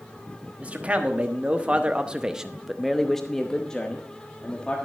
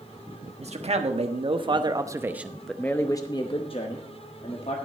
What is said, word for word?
Mister Campbell made no farther observation, but merely wished me a good journey, and the party